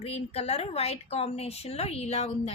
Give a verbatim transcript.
Green colour white కాంబినేషన్లో ఇలా ఉందండి.